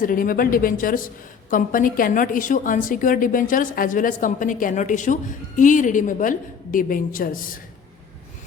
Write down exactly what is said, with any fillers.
redeemable debentures. Company cannot issue unsecured debentures as well as company cannot issue irredeemable debentures.